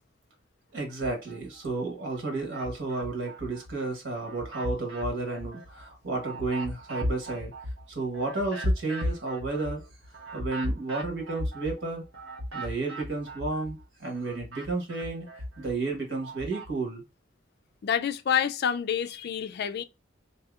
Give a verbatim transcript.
Exactly. So also di- also I would like to discuss uh, about how the weather and water going side by side. So water also changes our weather. Uh, When water becomes vapor, the air becomes warm, and when it becomes rain, the air becomes very cool. That is why some days feel heavy